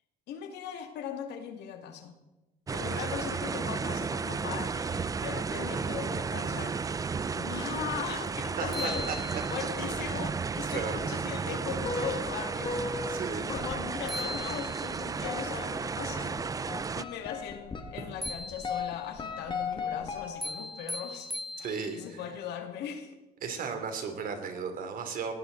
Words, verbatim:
y me quedaría esperando a que alguien llegue a casa. Algo así que llegó a casa normal, de repente llegó esa persona y yo, ¡ah! ¡Qué buenísimo! Y se, y se dijo todo el barrio, Sí. como mirándonos, y empezó a correr así. Y me ve así en, en la cancha sola, agitando mis brazos así con los perros. Y Sí, se fue a ayudarme. esa es una súper anécdota, demasiado